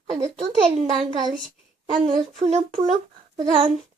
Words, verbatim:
Hadi tut elinden kardeş. Yalnız pulup pulup buradan